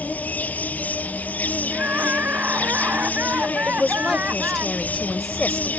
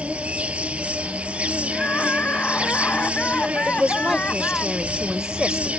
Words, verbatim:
It was Nightmare's carry to insist